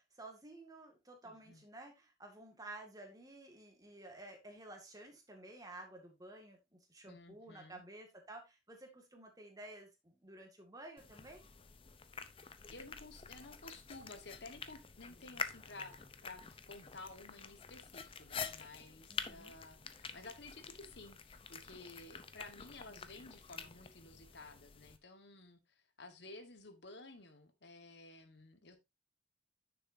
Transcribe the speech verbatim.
Sozinho, totalmente, Uhum. né, à vontade ali e e é é relaxante também a água do banho, shampoo na Uhum. cabeça, tal. Você costuma ter ideias durante o banho também? Eu não cos eu não costumo, assim, até nem con nem tenho, assim, pra pra contar uma em específico, né, mas, Uhum. hã, mas acredito que sim, porque pra mim elas vêm de forma muito inusitadas, né, então, às vezes o banho, eh, eu